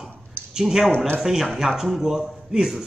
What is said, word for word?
今天我们来分享一下中国历史